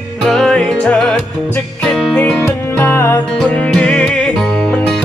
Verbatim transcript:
เลยเถิดจะคิดให้มันมากกว่านี้